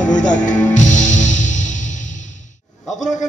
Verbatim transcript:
Так.